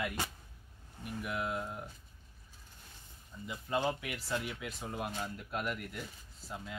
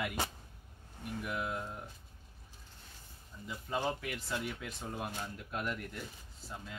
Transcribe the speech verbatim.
நீங்கள் அந்த ஃப்ளவர் பேர் சரிய பேர் சொல்லுவாங்க, அந்த கலர் இது செம்மையாக